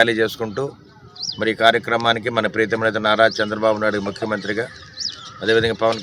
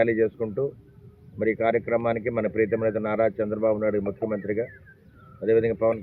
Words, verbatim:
rally చేసుకుంటూ మరి ఈ కార్యక్రమానికి మన ప్రీతమ నేత నారా చంద్రబాబు నాయుడు ముఖ్యమంత్రిగా, అదేవిధంగా పవన్